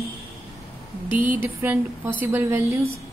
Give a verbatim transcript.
D different possible values